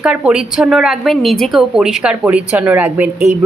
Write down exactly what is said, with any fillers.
পরিচ্ছন্ন রাখবেন, নিজেকেও পরিষ্কার পরিচ্ছন্ন রাখবেন। এই